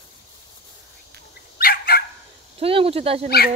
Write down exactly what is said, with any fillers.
청양고추 따시는 거예요?